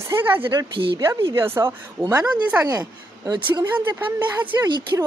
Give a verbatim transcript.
세 가지를 비벼 비벼서 오만 원 이상에 어, 지금 현재 판매하지요. 이 킬로그램